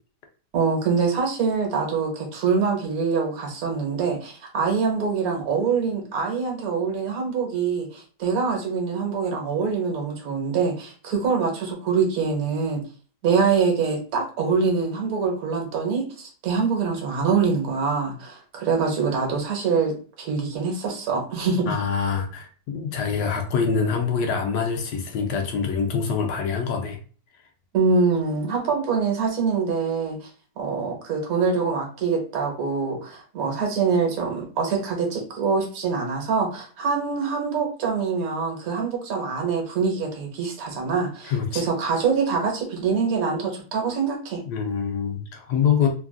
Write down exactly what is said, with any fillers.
어 근데 사실 나도 이렇게 둘만 빌리려고 갔었는데 아이 한복이랑 어울린 아이한테 어울리는 한복이 내가 가지고 있는 한복이랑 어울리면 너무 좋은데 그걸 맞춰서 고르기에는 내 아이에게 딱 어울리는 한복을 골랐더니 내 한복이랑 좀 안 어울리는 거야. 그래 가지고 나도 사실 빌리긴 했었어. 아, 자기가 갖고 있는 한복이랑 안 맞을 수 있으니까 좀 더 융통성을 발휘한 거네. 음. 한 번뿐인 사진인데 어 그 돈을 조금 아끼겠다고 뭐 사진을 좀 어색하게 찍고 싶진 않아서 한 한복점이면 그 한복점 안에 분위기가 되게 비슷하잖아. 그렇지. 그래서 가족이 다 같이 빌리는 게 난 더 좋다고 생각해. 음, 한복은